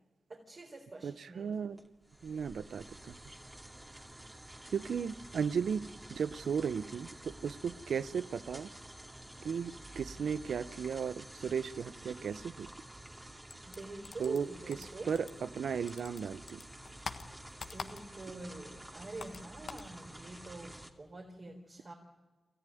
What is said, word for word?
अच्छे से स्पष्ट। अच्छा मैं बता देता हूँ, क्योंकि अंजलि जब सो रही थी तो उसको कैसे पता कि किसने क्या किया और सुरेश की हत्या कैसे हुई, तो वो किस पर अपना इल्ज़ाम डालती। अरे हाँ, ये तो बहुत ही अच्छा